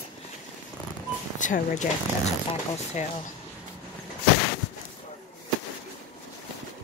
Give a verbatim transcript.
to reject the tobacco sale.